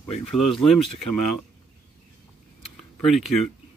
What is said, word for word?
Waiting for those limbs to come out. Pretty cute.